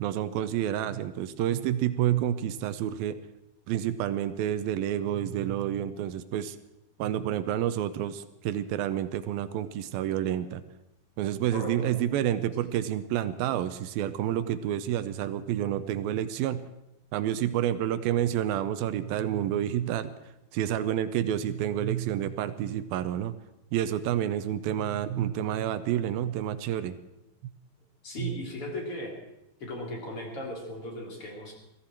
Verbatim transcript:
no son consideradas. Entonces, todo este tipo de conquista surge principalmente desde el ego, desde el odio. Entonces, pues, cuando por ejemplo a nosotros, que literalmente fue una conquista violenta, entonces pues es, di es diferente porque es implantado, es igual como lo que tú decías, es algo que yo no tengo elección. En cambio, si por ejemplo lo que mencionábamos ahorita del mundo digital, si es algo en el que yo sí tengo elección de participar o no, y eso también es un tema, un tema debatible, ¿no? Un tema chévere. Sí, y fíjate que, que como que conectan los puntos de los que hemos